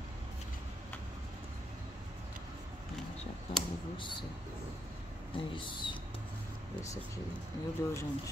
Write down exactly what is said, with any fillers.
Já tá em você. É isso. Esse aqui. Meu Deus, gente.